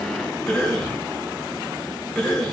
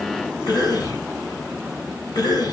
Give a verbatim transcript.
(no speech)